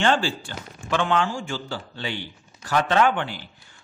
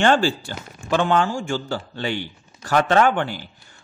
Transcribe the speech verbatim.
ਵਿੱਚ ਪਰਮਾਣੂ ਯੁੱਧ ਲਈ ਖਤਰਾ ਬਣੇ